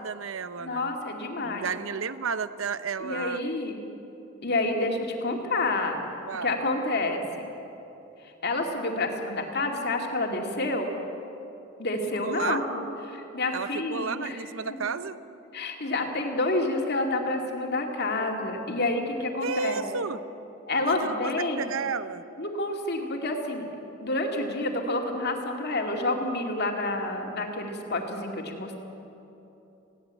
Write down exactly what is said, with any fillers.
né, ela, né? Nossa, é demais. Galinha levada até E ela. aí, e aí, deixa eu te contar o que Fala. acontece. Ela subiu pra cima da casa, você acha que ela desceu? Desceu, Ficou lá? não. Minha Ela ficou lá na- em filha cima da casa? já tem dois dias que ela tá pra cima da casa. E aí, o que que Que acontece? isso? Ela Você não consegue pegar vem. ela? Não consigo, porque assim, durante o dia eu tô colocando ração pra ela. Eu jogo milho lá na, naquele spotzinho que eu te mostrei.